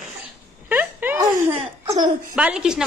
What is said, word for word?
बाल नहीं खींचना।